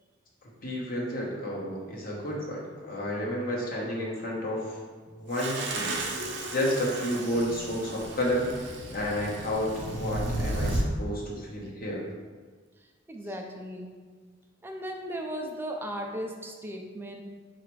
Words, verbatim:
Be with it uh, is a good word. I remember standing in front of one with just a few bold strokes of color, and I thought, what am I supposed to feel here? Exactly. And then there was the artist statement.